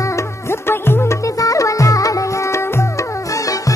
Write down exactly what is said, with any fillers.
(no speech)